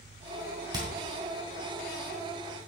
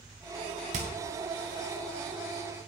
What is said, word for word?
(no speech)